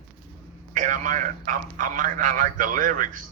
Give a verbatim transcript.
And I might, I, I might not like the lyrics,